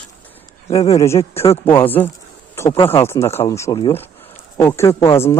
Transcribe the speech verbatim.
Ve böylece kök boğazı toprak altında kalmış oluyor. O kök boğazından